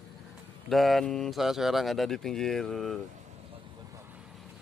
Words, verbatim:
Dan saya sekarang ada di pinggir